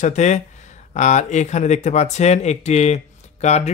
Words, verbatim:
সাথে আর এখানে দেখতে পাচ্ছেন একটি কার্ড